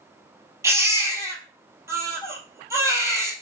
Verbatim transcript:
(no speech)